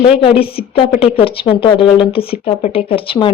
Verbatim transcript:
ಹಳೆ ಗಾಡಿ ಸಿಕ್ಕಾಪಟ್ಟೆ ಖರ್ಚು ಬಂತು, ಅದುಗಳಂತೂ ಸಿಕ್ಕಾಪಟ್ಟೆ ಖರ್ಚು ಮಾಡಿ